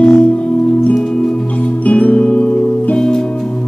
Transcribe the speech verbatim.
(no speech)